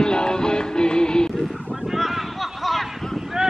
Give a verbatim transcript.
love with me.